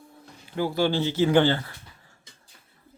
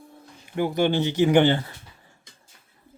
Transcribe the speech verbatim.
ลูกตัวนี้จะกินกับหยัง